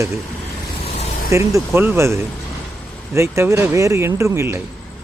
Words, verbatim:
தெரிந்து கொள்வது இதை தவிர வேறு என்றும் இல்லை.